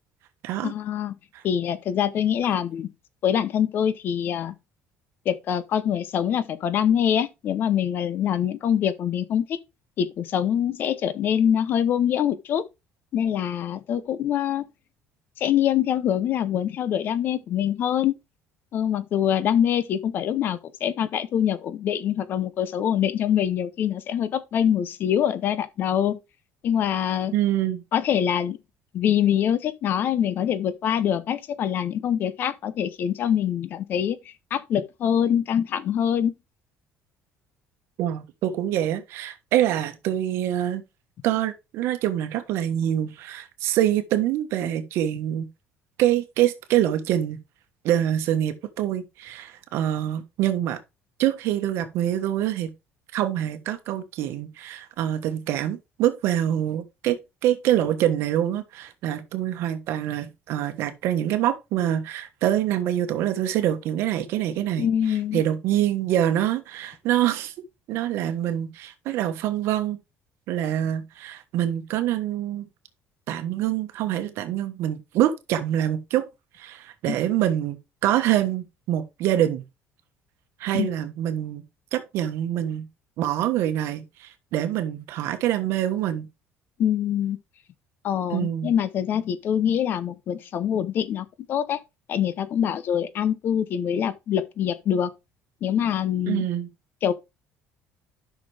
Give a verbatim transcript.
À, đó. thì à, thực ra tôi nghĩ là với bản thân tôi thì à, việc à, con người sống là phải có đam mê ấy. Nếu mà mình mà làm những công việc mà mình không thích thì cuộc sống sẽ trở nên hơi vô nghĩa một chút. Nên là tôi cũng à, sẽ nghiêng theo hướng là muốn theo đuổi đam mê của mình hơn. Ờ, mặc dù là đam mê thì không phải lúc nào cũng sẽ mang lại thu nhập ổn định hoặc là một cuộc sống ổn định cho mình, nhiều khi nó sẽ hơi bấp bênh một xíu ở giai đoạn đầu, nhưng mà Ừ. có thể là vì mình yêu thích nó nên mình có thể vượt qua được ấy. Chứ còn làm những công việc khác có thể khiến cho mình cảm thấy áp lực hơn, căng thẳng hơn. Wow, tôi cũng vậy á. Ấy là tôi ờ, có nói chung là rất là nhiều suy tính về chuyện cái cái cái lộ trình ờ, sự nghiệp của tôi. Ờ, nhưng mà trước khi tôi gặp người yêu tôi á, thì không hề có câu chuyện ờ, tình cảm bước vào cái cái cái lộ trình này luôn á. Là tôi hoàn toàn là ờ, đặt ra những cái mốc mà tới năm bao nhiêu tuổi là tôi sẽ được những cái này cái này cái này. Thì Ừm, đột nhiên giờ nó nó nó làm mình bắt đầu phân vân là mình có nên tạm ngưng, không phải là tạm ngưng, mình bước chậm lại một chút để mình có thêm một gia đình, hay là mình chấp nhận mình bỏ người này để mình thỏa cái đam mê của mình. ừm. Ờ, Ừ, nhưng mà thật ra thì tôi nghĩ là một cuộc sống ổn định nó cũng tốt đấy. Tại người ta cũng bảo rồi, an cư thì mới là lập nghiệp được. Nếu mà ừm, ừ, kiểu